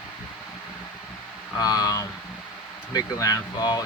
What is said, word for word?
um, make a landfall